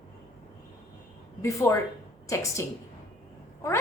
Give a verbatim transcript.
before texting.